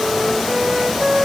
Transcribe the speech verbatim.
(no speech)